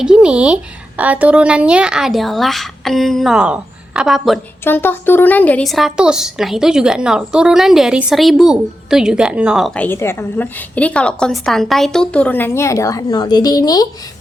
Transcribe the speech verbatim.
gini, uh, turunannya adalah nol. Apapun, contoh turunan dari seratus, nah itu juga nol. Turunan dari seribu, itu juga nol, kayak gitu ya teman-teman. Jadi kalau konstanta itu turunannya adalah nol. Jadi ini